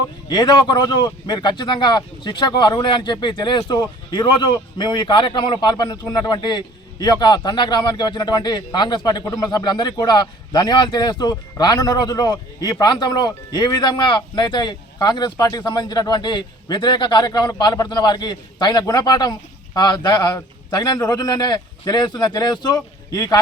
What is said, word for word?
ఏదో ఒక రోజు మీరు ఖచ్చితంగా శిక్షకు అర్హులే అని చెప్పి తెలియజేస్తూ ఈరోజు మేము ఈ కార్యక్రమంలో పాల్పంచుకున్నటువంటి ఈ యొక్క తండా గ్రామానికి వచ్చినటువంటి కాంగ్రెస్ పార్టీ కుటుంబ సభ్యులందరికీ కూడా ధన్యవాదాలు తెలియజేస్తూ రానున్న రోజుల్లో ఈ ప్రాంతంలో ఏ విధంగా అయితే కాంగ్రెస్ పార్టీకి సంబంధించినటువంటి వ్యతిరేక కార్యక్రమాలకు పాల్పడుతున్న వారికి తగిన గుణపాఠం తగిన రోజుల్లోనే తెలియజేస్తున్నా తెలియజేస్తూ ఈ